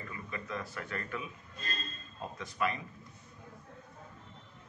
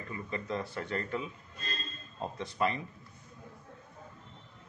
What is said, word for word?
to look at the sagittal of the spine.